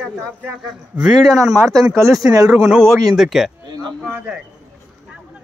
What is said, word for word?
Video ನಾನು ಮಾಡ್ತಾ ಇದ್ದೀನಿ, ಕಲಿಸ್ತೀನಿ ಎಲ್ರಿಗೂ. ಹೋಗಿ ಹಿಂದಕ್ಕೆ